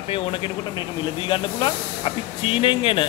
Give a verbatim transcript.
අපේ ඕන කෙනෙකුට මේක මිලදී ගන්න පුළුවන්. අපි චීනෙන් එන